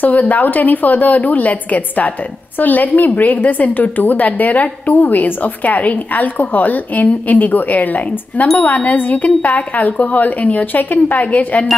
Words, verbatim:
So without any further ado, let's get started. So let me break this into two, that there are two ways of carrying alcohol in Indigo Airlines. Number one is you can pack alcohol in your check-in baggage, and